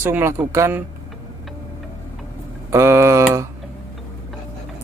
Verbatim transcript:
langsung melakukan uh,